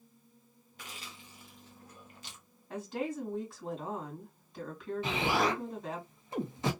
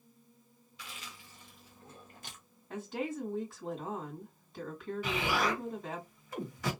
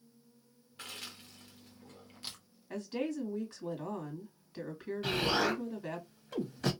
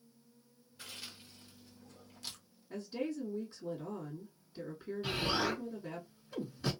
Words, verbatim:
As days and weeks went on, there appeared an improvement of ab-